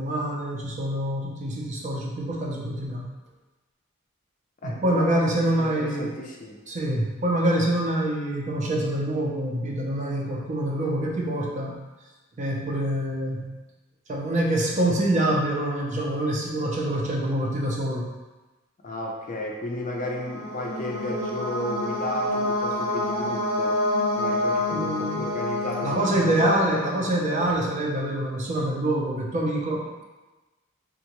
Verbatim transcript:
romane, ci sono tutti i siti storici più importanti sono tutti là. Eh, poi magari se non hai sì, poi magari se non hai conoscenza del luogo, non hai qualcuno del luogo che ti porta, eh, pure, cioè, non è che è sconsigliabile, ma diciamo, non è sicuro al cento per cento muoverti da solo. Ah, ok, quindi magari qualche viaggio guidato piuttosto che di gruppo, magari qualche gruppo più organizzato. La cosa ideale, la cosa ideale sarebbe avere una persona del luogo che è tuo amico,